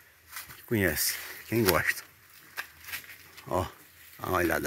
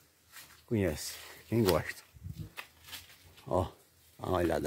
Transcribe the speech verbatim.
Conhece, quem gosta. Ó, dá uma olhada.